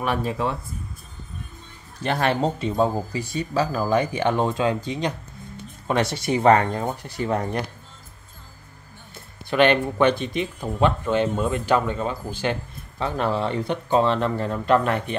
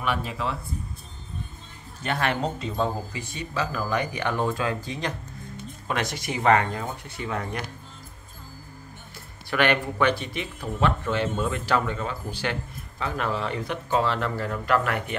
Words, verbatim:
lanh nha các bác. Giá hai mươi mốt triệu bao gồm phí ship, bác nào lấy thì alo cho em Chiến nha. Con này sexy vàng nha các bác, sexy vàng nha. Sau đây em cũng quay chi tiết thùng quách rồi em mở bên trong để các bác cùng xem. Bác nào yêu thích con năm nghìn năm trăm này thì